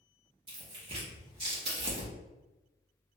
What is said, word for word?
(no speech)